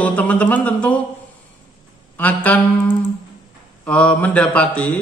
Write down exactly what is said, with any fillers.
Teman-teman tentu akan uh, mendapati